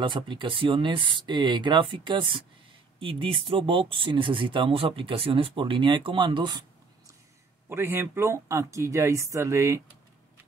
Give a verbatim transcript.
las aplicaciones eh, gráficas y DistroBox si necesitamos aplicaciones por línea de comandos. Por ejemplo, aquí ya instalé